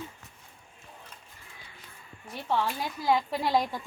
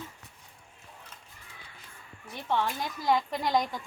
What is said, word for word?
ఇది పాలినేషన్ లేకపోయినా ఇలా అయిపోతుంది.